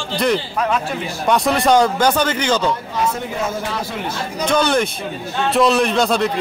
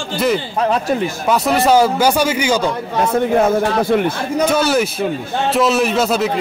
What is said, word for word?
জি পাঁচচল্লিশ পাঁচচল্লিশ বেচা বিক্রি কত? বেচা বিক্রি চল্লিশ চল্লিশ চল্লিশ বেচা বিক্রি।